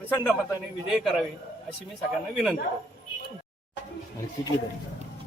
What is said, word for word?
प्रचंड मताने विजय करावे अशी मी सगळ्यांना विनंती करतो.